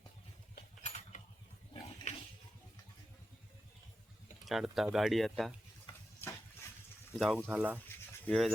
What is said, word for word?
काढता गाडी आता जाऊक झाला वेळ